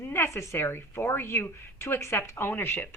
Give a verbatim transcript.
necessary for you to accept ownership.